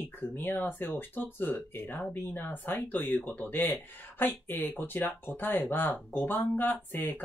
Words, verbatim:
組み合わせを一つ選びなさいということで、はい、えー、こちら答えはごばんが正解